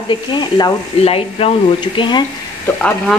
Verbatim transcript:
देखें loud light brown हो चुके हैं। तो अब हम